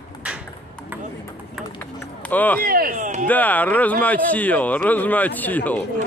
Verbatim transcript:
О, да, размочил, размочил.